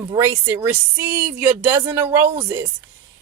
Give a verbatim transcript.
embrace it. Receive your dozen of roses.